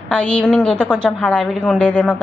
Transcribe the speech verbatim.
evening అయితే కొంచెం హడావిడిగా ఉండేదేమో